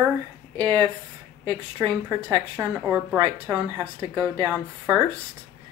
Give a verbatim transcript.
if Extreme Protection or Bright Tone has to go down first